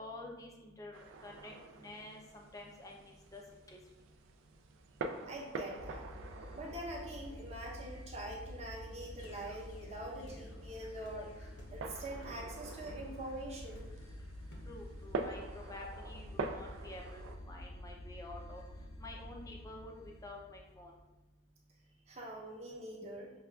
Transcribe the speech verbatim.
all this interconnectedness, sometimes I miss the simplicity. I get that. But then again, imagine trying to navigate the life without a G P S or instant access to information. True, true. I probably would not be able to find my way out of my own neighborhood without my phone. How me neither.